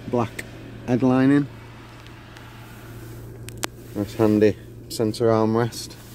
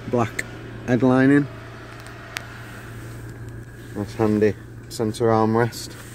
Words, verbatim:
Black headlining. Nice handy centre armrest.